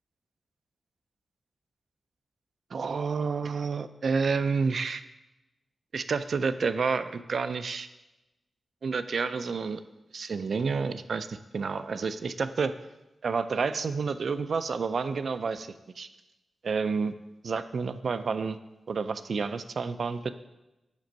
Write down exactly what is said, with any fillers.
Boah, ähm, ich dachte, der, der war gar nicht hundert Jahre, sondern ein bisschen länger. Ich weiß nicht genau. Also ich, ich dachte, er war dreizehnhundert irgendwas, aber wann genau, weiß ich nicht. Ähm, sag mir noch mal, wann oder was die Jahreszahlen waren, bitte.